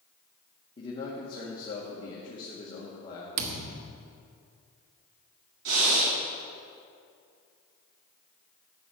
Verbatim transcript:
He did not concern himself with the interests of his own class.